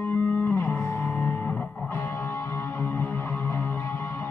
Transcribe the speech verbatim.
(no speech)